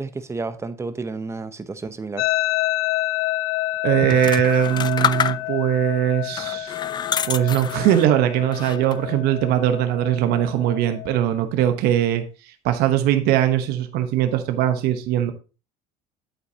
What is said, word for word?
¿Crees que sería bastante útil en una situación similar? Eh, pues... Pues no, la verdad que no. O sea, yo, por ejemplo, el tema de ordenadores lo manejo muy bien, pero no creo que pasados veinte años esos conocimientos te puedan seguir siguiendo.